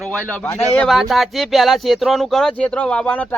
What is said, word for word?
એ વાત સાચી, પેલા ક્ષેત્રો નું કરો, ક્ષેત્રો વાવવાનો